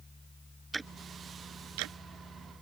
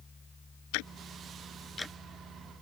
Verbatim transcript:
(no speech)